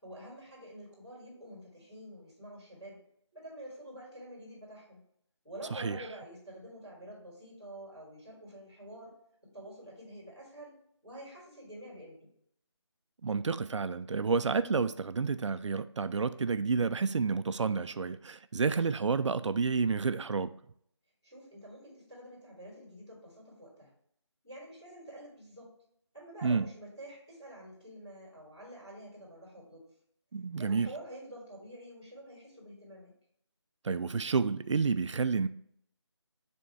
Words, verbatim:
هو أهم حاجة إن الكبار يبقوا منفتحين ويسمعوا الشباب بدل ما يرفضوا بقى الكلام الجديد بتاعهم، ولو جربوا صحيح. بقى يستخدموا تعبيرات بسيطة أو يشاركوا في الحوار التواصل أكيد هيبقى أسهل وهيحسس الجميع بقيمته. منطقي فعلًا. طيب هو ساعات لو استخدمت تغير تعبيرات كده جديدة باحس إني متصنع شوية، إزاي أخلّي الحوار بقى طبيعي من غير إحراج؟ شوف أنت ممكن تستخدم التعبيرات الجديدة ببساطة في وقتها، يعني مش لازم تقلد بالظبط. أما بقى لو إمم، مش مرتاح اسأل عن الكلمة أو علق عليها كده بالراحة وبلطف. كده جميل. الحوار هيفضل طبيعي والشباب هيحسوا باهتمامك. طيب وفي الشغل إيه اللي بيخلّي